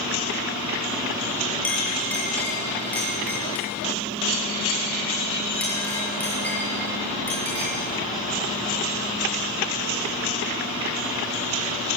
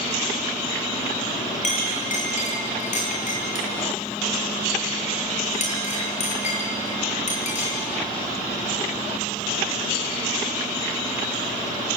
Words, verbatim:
(no speech)